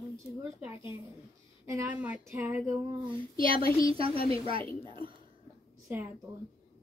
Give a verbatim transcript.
onto horseback and and I might tag along. Yeah, but he's not gonna be riding though. Sad boy.